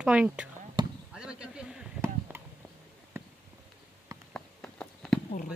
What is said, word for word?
point